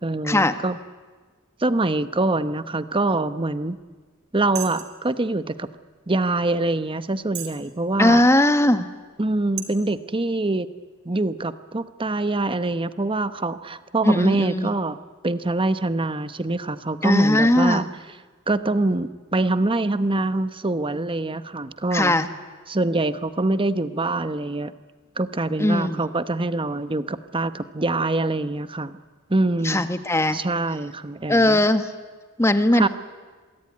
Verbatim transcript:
เออก็ค่ะสมัยก่อนนะคะก็เหมือนเราอ่ะก็จะอยู่แต่กับยายอะไรอย่างเงี้ยซะส่วนใหญ่เพราะว่า อ่าอืมเป็นเด็กที่อยู่กับพวกตายายอะไรเงี้ยเพราะว่าเขาพ่อกับแม่อืมอืมอืมก็เป็นชาวไร่ชาวนาใช่ไหมคะเขาก็อ่เหมือนแบบว่าาก็ต้องไปทำไร่ทำนาทำสวนอะไรเงี้ยค่ะก็ค่ะส่วนใหญ่เขาก็ไม่ได้อยู่บ้านอะไรเงี้ยก็กลายเป็นอืมว่าเขาก็จะให้เราอยู่กับตากับยายอะไรอย่างเงี้ยค่ะอืมค่ะพี่แต่ใช่ค่ะแอเออมเหมือนเหมือนค่ะ